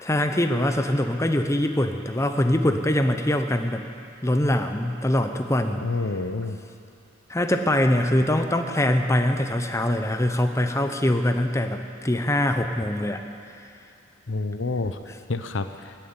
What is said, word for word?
ทางที่แบบว่าสนุกมันก็อยู่ที่ญี่ปุ่นแต่ว่าคนญี่ปุ่นก็ยังมาเที่ยวกันแบบล้นหลามตลอดทุกวันถ้าจะไปเนี่ยคือต้องต้องแพลนไปตั้งแต่เช้าๆเลยนะคือเขาไปเข้าคิวกันตั้งแต่แบบตีห้าหกโมงเลยอ่ะโอ้ครับ